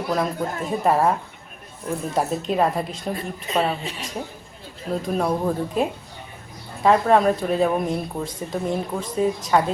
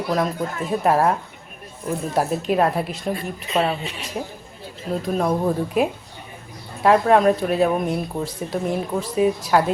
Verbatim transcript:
প্রণাম করতেছে তারা, তাদেরকে রাধাকৃষ্ণ গিফট করা হচ্ছে নতুন নববধূকে। তারপরে আমরা চলে যাব মেন কোর্সে। তো মেন কোর্সে ছাদে